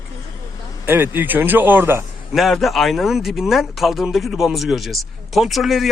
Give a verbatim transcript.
Evet, ilk önce orada. Nerede? Aynanın dibinden kaldırımdaki dubamızı göreceğiz. Kontrolleri